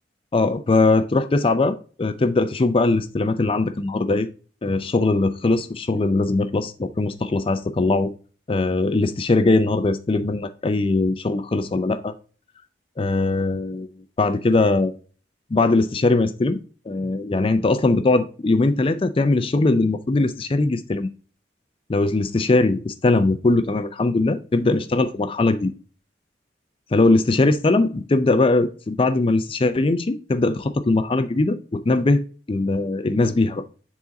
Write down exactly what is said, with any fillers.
اه بتروح تسعى بقى، آه، تبدا تشوف بقى الاستلامات اللي عندك النهارده ايه، آه، الشغل اللي خلص والشغل اللي لازم يخلص، لو في مستخلص عايز تطلعه، آه، الاستشاري جاي النهارده يستلم منك اي شغل خلص ولا لا. آه، بعد كده، بعد الاستشاري ما يستلم، آه، يعني انت اصلا بتقعد يومين ثلاثه تعمل الشغل اللي المفروض الاستشاري يجي يستلمه. لو الاستشاري استلم وكله تمام الحمد لله، نبدا نشتغل في مرحله جديده. فلو الاستشاري استلم، تبدا بقى في- بعد ما الاستشاري يمشي تبدا تخطط للمرحله الجديده وتنبه ال- الناس بيها بقى.